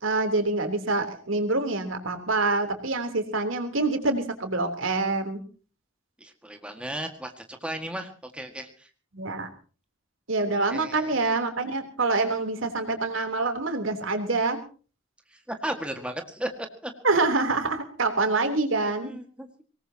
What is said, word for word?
eee, jadi nggak bisa nimbrung ya nggak apa-apa, tapi yang sisanya mungkin kita bisa ke Blok M. Ih, boleh banget. Wah, cocok lah ini mah. Oke, oke. Ya. Ya udah lama kan Eh, ya, makanya kalau emang bisa sampai tengah malam mah gas aja. bener banget. Kapan lagi kan?